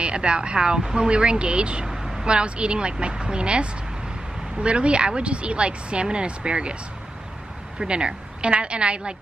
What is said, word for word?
about how when we were engaged, when I was eating like my cleanest, literally I would just eat like salmon and asparagus for dinner. And I and I like